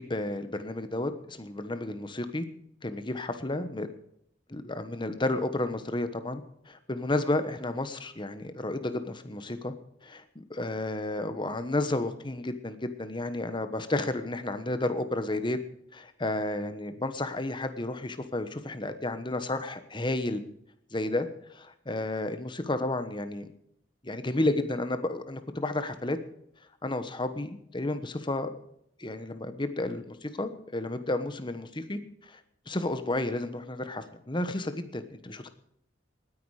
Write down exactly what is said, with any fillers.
ب البرنامج دوّة اسمه البرنامج الموسيقي، كان بيجيب حفلة من ال من ال دار الأوبرا المصرية طبعًا. بالمناسبة إحنا مصر يعني رائدة جدًا في الموسيقى، آآ وعن ناس ذواقين جدًا، جدًا يعني. أنا بافتخر إن إحنا عندنا دار أوبرا زي ديّة. آآ يعني بانصح أي حد يروح يشوفها، ويشوف إحنا قد إيه عندنا صرح هايل زي ده. آآ الموسيقى طبعًا يعني يعني جميلة جدًا. أنا ب أنا كنت باحضر حفلات أنا وأصحابي تقريبًا بصفة، يعني لمّا بيبدأ الموسيقى آآ لمّا يبدأ الموسم الموسيقي بصفة أسبوعية لازم نروح نحضر حفلة، لإنها رخيصة جدًا، أنت مش متخ